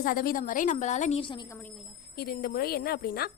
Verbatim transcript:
சதவீதம் வரை நம்மளால நீர் சேமிக்க முடியுங்க. இது இந்த முறை என்ன அப்படின்னா